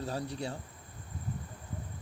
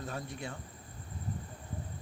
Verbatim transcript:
प्रधान जी के यहाँ